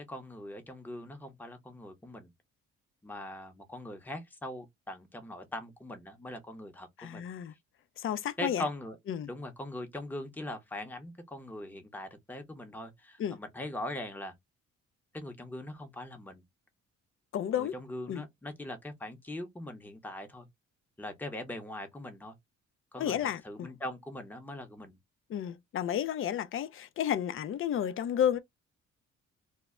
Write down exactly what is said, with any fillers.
Cái con người ở trong gương nó không phải là con người của mình, mà một con người khác sâu tận trong nội tâm của mình á mới là con người thật của mình. À, sâu sắc quá Cái vậy! con người Ừm. đúng rồi, con người trong gương chỉ là phản ánh cái con người hiện tại thực tế của mình thôi, và Ừm. mình thấy rõ ràng là cái người trong gương nó không phải là mình. Cũng Người đúng, trong gương ừm. nó nó chỉ là cái phản chiếu của mình hiện tại thôi, là cái vẻ bề ngoài của mình thôi, Có con người nghĩa thật là sự ừm. bên trong của mình á mới là của mình. Ừm, đồng ý, có nghĩa là cái cái hình ảnh cái người trong gương